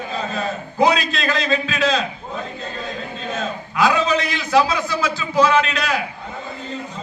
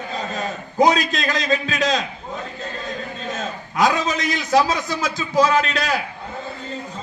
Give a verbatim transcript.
கோரிக்கைகளை வென்றிட, அறவழியில் சமரசம் மற்றும் போராடிட